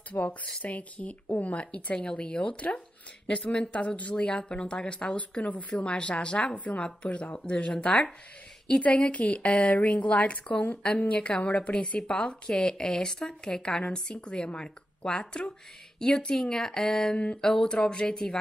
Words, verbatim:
boxes, tem aqui uma e tem ali outra. Neste momento está tudo desligado para não estar a gastar luz, porque eu não vou filmar já já, vou filmar depois de jantar. E tenho aqui a ring light com a minha câmera principal, que é esta, que é a Canon cinco D Mark quatro. E eu tinha um, a outra objetiva